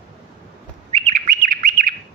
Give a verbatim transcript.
(no speech)